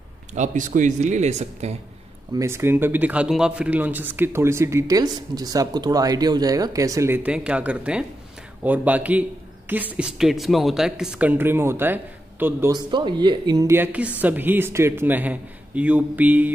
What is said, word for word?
आप इसको ईजिली ले सकते हैं। मैं स्क्रीन पर भी दिखा दूंगा फ्री लॉन्चेस की थोड़ी सी डिटेल्स, जिससे आपको थोड़ा आइडिया हो जाएगा कैसे लेते हैं, क्या करते हैं, और बाकी किस स्टेट्स में होता है, किस कंट्री में होता है। तो दोस्तों ये इंडिया की सभी स्टेट्स में है, यूपी,